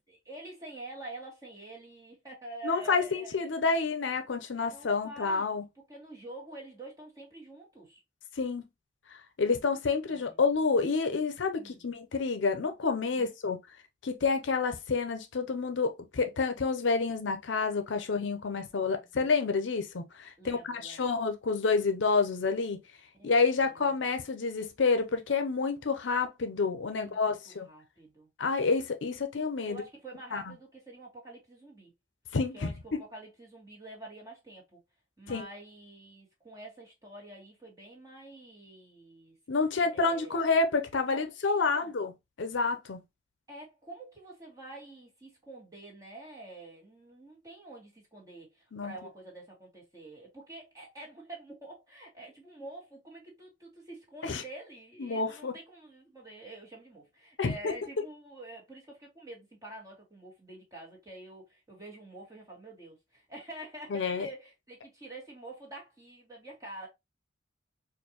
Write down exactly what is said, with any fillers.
Ele sem ela, ela sem ele. Não faz sentido daí, né? A continuação e tal. Porque no jogo eles dois estão sempre juntos. Sim. Eles estão sempre juntos. Ô, Lu, e, e sabe o que, que me intriga? No começo, que tem aquela cena de todo mundo. Tem, tem uns velhinhos na casa, o cachorrinho começa a olhar. Você lembra disso? Tem um cachorro com os dois idosos ali. E aí já começa o desespero, porque é muito rápido o negócio. Rápido. Ah, isso, isso eu tenho medo. Eu acho que foi mais tá. rápido do que seria um apocalipse zumbi. Sim. Eu acho que o apocalipse zumbi levaria mais tempo. Sim. Mas com essa história aí foi bem mais... Não tinha pra onde correr, porque tava ali do seu lado. Exato. É, como que você vai se esconder, né? Não tem onde se esconder não. pra uma coisa dessa acontecer. Porque é, é, é, é tipo um mofo. Como é que tu, tu, tu se esconde dele? Mofo. Não tem como se esconder. Eu chamo de mofo. É, é tipo, é, por isso que eu fiquei com medo, assim, paranoica com mofo dentro de casa. Que aí eu, eu vejo um mofo e já falo, meu Deus. É. Tem que tirar esse mofo daqui, da minha cara.